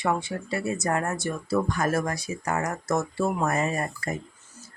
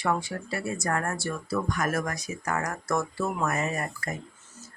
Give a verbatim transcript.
সংসারটাকে যারা যত ভালোবাসে তারা তত মায়ায় আটকায়।